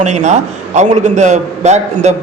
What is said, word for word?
போனீங்கன்னா அவங்களுக்கு இந்த பேக் இந்த